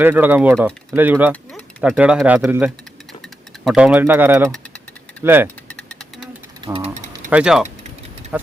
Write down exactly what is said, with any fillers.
ഇട്ട് കൊടുക്കാൻ പോകട്ടോ അല്ലേ ചൂടാ തട്ടുകട രാത്രിയിലത്തെ മുട്ട ഓംലെറ്റ് ഉണ്ടാക്കാൻ അറിയാലോ അല്ലേ ആ കഴിച്ചോ